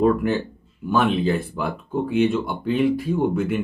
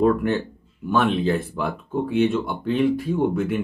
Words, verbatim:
court ने मान लिया इस बात को कि ये जो अपील थी वो विद इन